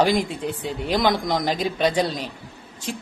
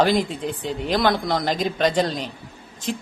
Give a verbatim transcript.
అవినీతి చేసేది. ఏమనుకున్నావు నగిరి ప్రజల్ని?